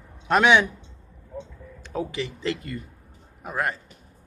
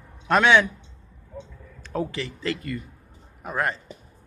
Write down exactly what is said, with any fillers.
Amen. Okay. Okay, thank you. All right.